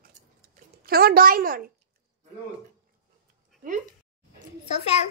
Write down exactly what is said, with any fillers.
Sama diamond. Hmm? So fell.